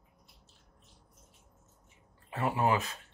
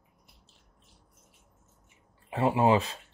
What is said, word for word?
I don't know if